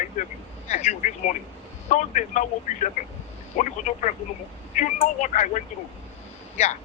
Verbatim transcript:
interview with you this morning. Those days now will be different. When you go to press, you know what I went through. Yeah.